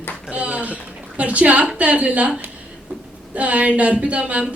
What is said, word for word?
ಪರಿಚಯ ಆಗ್ತಾ ಇರಲಿಲ್ಲ. And Arpita ma'am